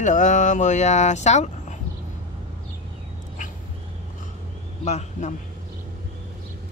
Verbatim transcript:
Lựa mười sáu ba năm